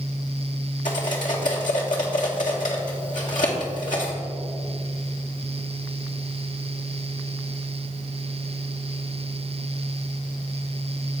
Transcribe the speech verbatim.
(no speech)